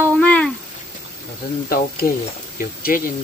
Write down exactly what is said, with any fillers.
Tàu mà. Thân tàu kê, kiểu chết